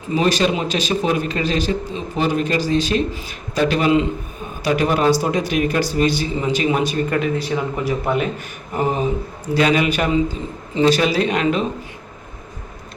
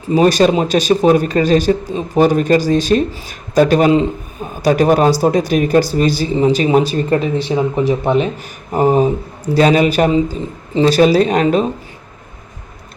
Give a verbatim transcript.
మోహిత్ శర్మ వచ్చేసి four wickets వేసి four wickets తీసి thirty one thirty one runs తోటి త్రీ వికెట్స్ వేసి మంచి మంచి వికెట్ తీసారు అనుకొని చెప్పాలి. Daniel Sam మిషెల్ది and